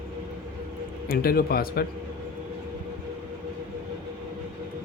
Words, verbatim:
Enter your password.